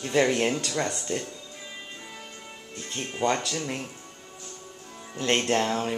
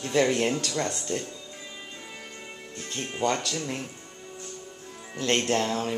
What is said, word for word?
You're very interested. You keep watching me. Lay down and